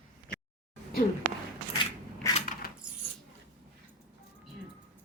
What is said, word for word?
(no speech)